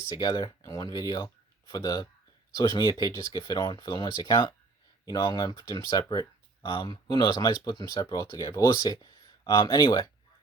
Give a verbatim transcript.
together in one video for the social media pages could fit on for the ones that count. You know, I'm going to put them separate. Um, who knows? I might just put them separate altogether, but we'll see. Um, anyway,